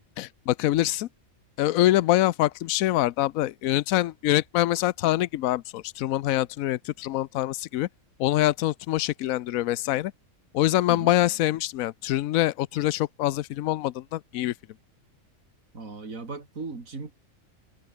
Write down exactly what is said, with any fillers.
Bakabilirsin. E, öyle bayağı farklı bir şey vardı abi. Yöneten, yönetmen mesela Tanrı gibi abi sonuç. Truman'ın hayatını yönetiyor. Truman'ın Tanrısı gibi. Onun hayatını tüm o şekillendiriyor vesaire. O yüzden Hı ben hı. bayağı sevmiştim yani. Türünde o türde çok fazla film olmadığından iyi bir film. Aa, ya bak bu Jim